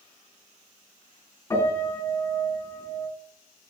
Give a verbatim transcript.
(no speech)